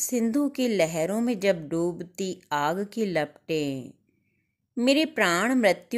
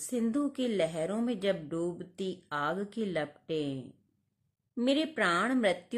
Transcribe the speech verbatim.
सिंधु की लहरों में जब डूबती आग की लपटें, मेरे प्राण मृत्यु